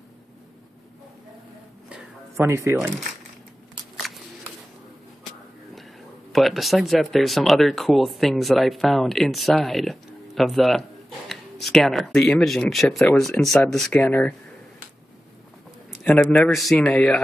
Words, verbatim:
Funny feeling. But besides that, there's some other cool things that I found inside of the scanner. The imaging chip that was inside the scanner. And I've never seen a uh,